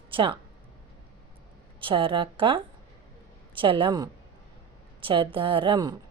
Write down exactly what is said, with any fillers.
చ చరక చలం చదరం